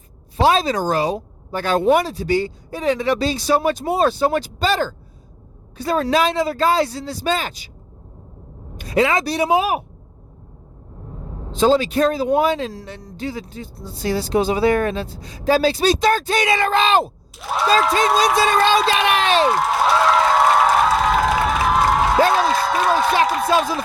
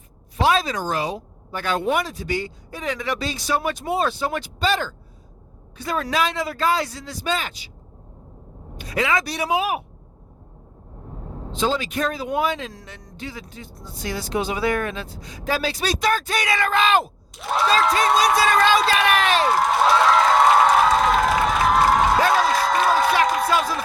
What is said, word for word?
five in a row, like I wanted to be, it ended up being so much more, so much better. Because there were nine other guys in this match. And I beat them all. So let me carry the one and, and do the, do, let's see, this goes over there, and that's, that makes me thirteen in a row! thirteen wins in a row, Daddy! They really, they really shot themselves in the